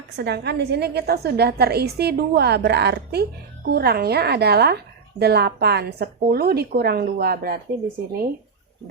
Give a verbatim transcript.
Sedangkan di sini kita sudah terisi dua, berarti kurangnya adalah delapan. sepuluh dikurang dua berarti di sini